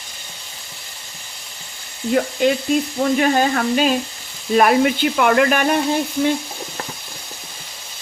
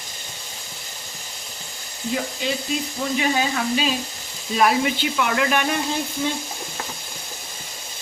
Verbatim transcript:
ये एक टीस्पून जो है हमने लाल मिर्ची पाउडर डाला है इसमें।